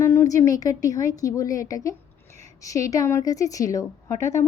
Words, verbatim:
বানানোর যে মেকারটি হয় কি বলে এটাকে, সেইটা আমার কাছে ছিল। হঠাৎ আমার